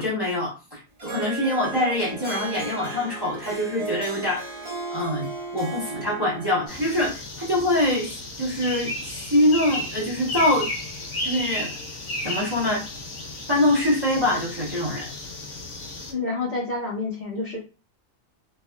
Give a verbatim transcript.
真没有，可能是因为我戴着眼镜，然后眼睛往上瞅，他就是觉得有点，嗯，我不服他管教，他就是他就会就是虚弄，呃，就是造，就是怎么说呢，搬弄是非吧，就是这种人。然后在家长面前就是